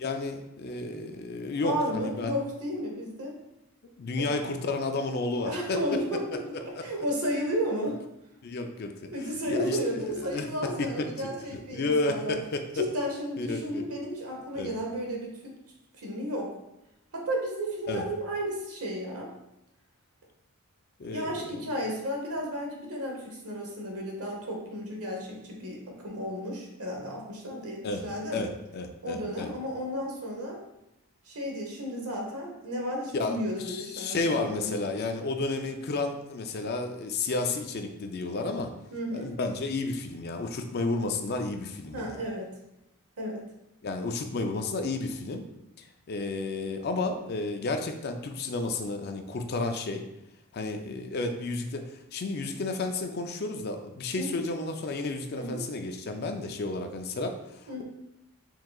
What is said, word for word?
Yani e, yok Var hani mı? ben Yok değil mi bizde? dünyayı kurtaran adamın oğlu var. O sayılıyor mu? Yok kötü. Peki Ya sayılıyor işte mu? Sayılmaz sanırım. Gerçek bir yok. insandı. Cidden şimdi Yok. düşündüm, benim hiç aklıma Evet. gelen böyle bir Türk filmi yok. Hatta bizde filmler Evet. hep aynısı şey ya. Bir aşk E, hikayesi var. Biraz belki bir dönem Türk sinemasında böyle daha toplumcu, gerçekçi bir akım olmuş. Herhalde altmışlarda, evet. yetmişlerde mi? Evet. Evet. O Evet. dönem, Evet. ama ondan sonra şey değil. Şimdi zaten ne var hiç Ya bilmiyoruz biz şey var mesela. mesela yani o dönemi kıran mesela e, siyasi içerikli diyorlar ama Hı hı. yani bence iyi bir film ya. Uçurtmayı vurmasınlar iyi bir film yani. Ha, evet. Evet. Yani uçurtmayı vurmasınlar iyi bir film. Ee, ama e, gerçekten Türk sinemasını hani kurtaran şey hani e, evet bir Yüzükler şimdi Yüzüklerin Efendisi'ni konuşuyoruz da bir şey Hı söyleyeceğim ondan sonra yine Yüzüklerin hı. Efendisi'ne geçeceğim ben de şey olarak hani Serap Hı.